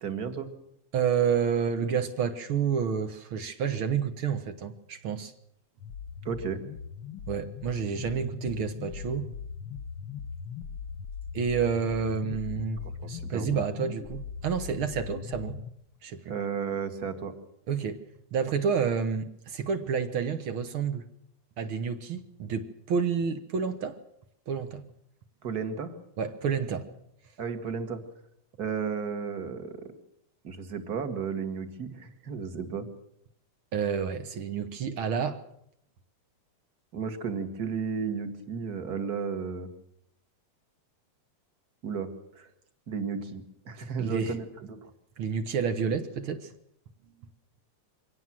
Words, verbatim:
T'aimes bien, toi? Euh, le gazpacho, euh, je sais pas, j'ai jamais goûté en fait, hein, je pense. Ok. Ouais, moi j'ai jamais goûté le gazpacho. Et euh, Franchement, super vas-y, bah bon. à toi du coup. Ah non, c'est là c'est à toi, ou c'est à moi. Je sais plus. Euh, c'est à toi. Ok. D'après toi, euh, c'est quoi le plat italien qui ressemble à des gnocchis de pol... polenta? Polenta. Polenta? Ouais, polenta. Ah oui, polenta. Euh, je sais pas, bah, les gnocchis, je sais pas. Euh, ouais, c'est les gnocchis à la. Moi, je connais que les gnocchis euh, à la... euh, Oula, les gnocchis. Je connais Les, pas d'autres. les gnocchis à la violette peut-être?